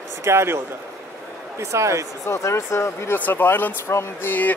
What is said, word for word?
It's Galio. Besides, so there is a video surveillance from the